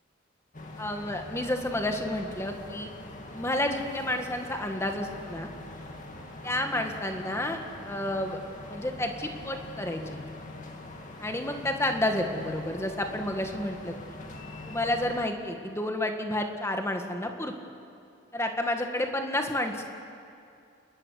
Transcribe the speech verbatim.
अं, मी जसं मगाशी म्हटलं, की तुम्हाला जितक्या माणसांचा अंदाज असतो ना, त्या माणसांना अ, म्हणजे त्याची पट करायची आणि मग त्याचा अंदाज येतो बरोबर. जसं आपण मगाशी म्हटलं, की तुम्हाला जर माहिती आहे, की दोन वाटी भात चार माणसांना पुरतो. तर आता माझ्याकडे पन्नास माणसं